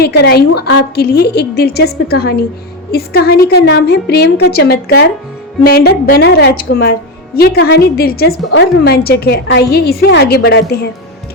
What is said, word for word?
लेकर आई हूँ आपके लिए एक दिलचस्प कहानी। इस कहानी का नाम है प्रेम का चमत्कार, मेंढक बना राजकुमार। ये कहानी दिलचस्प और रोमांचक है। आइए इसे आगे बढ़ाते हैं।